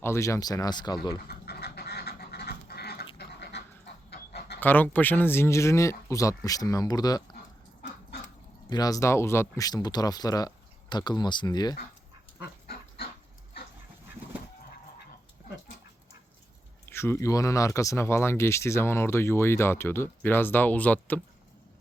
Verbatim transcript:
Alacağım seni, az kaldı oğlum. Karaok Paşa'nın zincirini uzatmıştım ben. Burada biraz daha uzatmıştım bu taraflara takılmasın diye. Şu yuvanın arkasına falan geçtiği zaman orada yuvayı dağıtıyordu. Biraz daha uzattım.